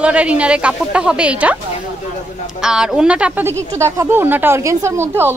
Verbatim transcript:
কালারের ইনারে কাপড়টা হবে এইটা। আর ওড়নাটা আপনাদেরকে একটু দেখাবো, ওড়নাটা অর্গানজার মধ্যে